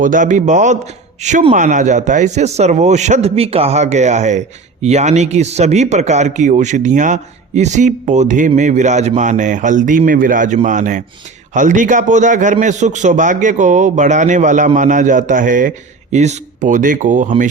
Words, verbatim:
पौधा भी बहुत शुभ माना जाता है। इसे सर्वौषध भी कहा गया है, यानी कि सभी प्रकार की औषधियाँ इसी पौधे में विराजमान है, हल्दी में विराजमान है। हल्दी का पौधा घर में सुख सौभाग्य को बढ़ाने वाला माना जाता है। इस पौधे को हमेशा